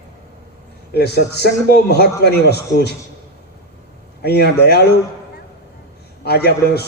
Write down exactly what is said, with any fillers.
એટલે સત્સંગ બહુ મહત્વની વસ્તુ છે. અહીંયા દયાળુ આજે આપણે